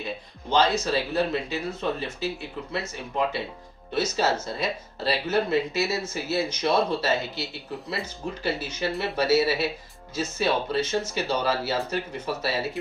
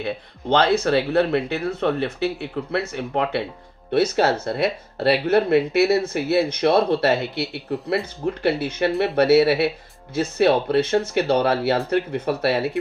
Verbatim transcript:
है। Why is regular maintenance of lifting equipments important? तो इसका आंसर है रेगुलर मेंटेनेंस से ये इंश्योर होता है कि इक्विपमेंट्स गुड कंडीशन में बने रहे, जिससे ऑपरेशंस के दौरान यांत्रिक विफलता यानी कि